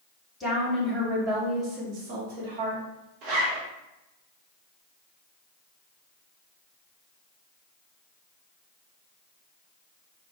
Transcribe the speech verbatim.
down in her rebellious, insulted heart.